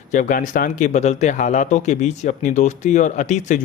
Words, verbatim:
जो अफगानिस्तान के बदलते हालातों के बीच अपनी दोस्ती और अतीत से